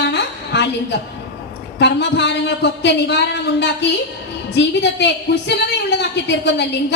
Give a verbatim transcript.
ആ ലിംഗം. കർമ്മഭാരങ്ങൾക്കൊക്കെ നിവാരണം ഉണ്ടാക്കി ജീവിതത്തെ കുശലതയുള്ളതാക്കി തീർക്കുന്ന ലിംഗം